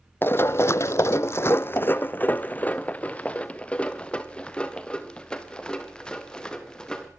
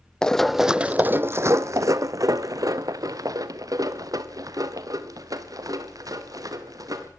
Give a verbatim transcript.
(no speech)